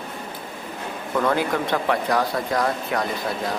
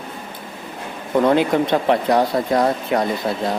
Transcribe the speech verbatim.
उन्होंने क्रमशः पचास हजार चालीस हजार